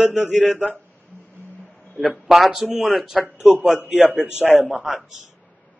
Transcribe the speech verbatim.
નથી રહેતા. એટલે પાંચમું અને છઠ્ઠું પદ એ અપેક્ષા એ મહાન છે.